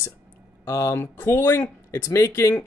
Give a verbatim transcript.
um, cooling. It's making